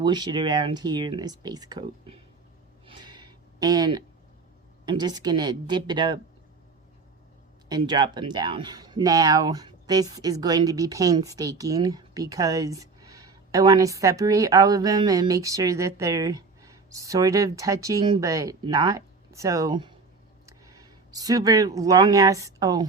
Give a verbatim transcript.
whoosh it around here in this base coat. And I'm just gonna dip it up and drop them down. Now, this is going to be painstaking because I want to separate all of them and make sure that they're sort of touching but not. So super long ass, oh